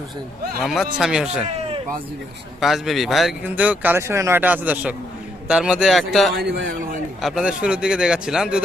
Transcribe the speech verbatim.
মোহাম্মদ সামি হোসেন পাঁচ বেবি ভাইয়ের কিন্তু কালেকশনে নয়টা আছে দর্শক, তার মধ্যে একটা আপনাদের শুরুর দিকে দেখাচ্ছিলাম।